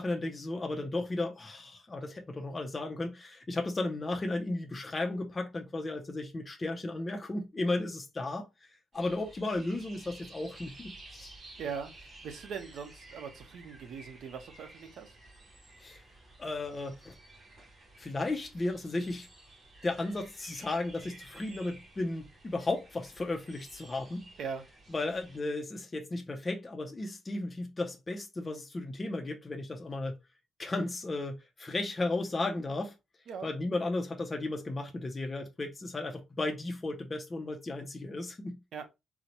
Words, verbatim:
Nachhinein denkst du so aber dann doch wieder: „Ach, aber das hätte man doch noch alles sagen können.“ Ich habe das dann im Nachhinein in die Beschreibung gepackt, dann quasi als tatsächlich mit Sternchen-Anmerkung. Immerhin ist es da, aber 'ne optimale Lösung ist das jetzt auch nicht. Ja. Bist du denn sonst aber zufrieden gewesen mit dem, was du veröffentlicht hast? Äh, vielleicht wäre es tatsächlich der Ansatz zu sagen, dass ich zufrieden damit bin, überhaupt was veröffentlicht zu haben. Ja. Weil, äh, es ist jetzt nicht perfekt, aber es ist definitiv das Beste, was es zu dem Thema gibt, wenn ich das auch mal ganz, äh, frech heraus sagen darf. Ja. Weil niemand anderes hat das halt jemals gemacht mit der Serie als Projekt. Es ist halt einfach by default the best one, weil's die einzige ist. Ja.